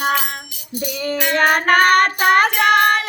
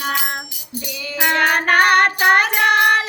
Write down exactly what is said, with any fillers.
देना